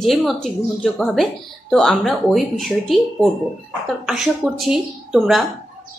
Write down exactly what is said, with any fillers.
যে মতটি গ্রহণযোগ্য হবে তো আমরা ওই বিষয়টি পড়ব। তো আশা করছি তোমরা